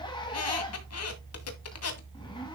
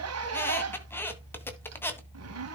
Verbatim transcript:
(no speech)